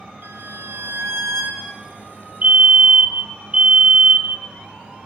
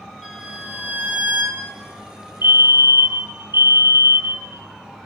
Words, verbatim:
(no speech)